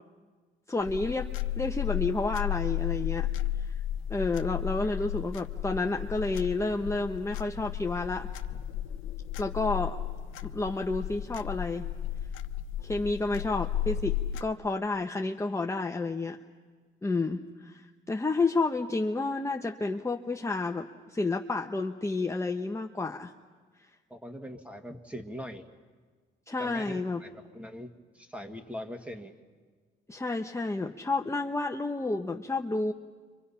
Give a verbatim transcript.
ส่วนนี้เรียกเรียกชื่อแบบนี้เพราะว่าอะไรอะไรเงี้ยเออเราเราก็เลยรู้สึกว่าแบบตอนนั้นอะก็เลยเริ่มเริ่มไม่ค่อยชอบชีวะละแล้วก็ลองมาดูซิชอบอะไรเคมีก็ไม่ชอบฟิสิกส์ก็พอได้คณิตก็พอได้อะไรเงี้ยอืมแต่ถ้าให้ชอบจริงๆก็น่าจะเป็นพวกวิชาแบบศิลปะดนตรีอะไรอย่างนี้มากกว่าบอกว่าจะเป็นสายแบบศิลป์หน่อยใช่แต่ไม่ได้แบบสายแบบนั้นสายวิทย์ร้อยเปอร์เซ็นต์ใช่ใช่แบบชอบนั่งวาดรูปแบบชอบดู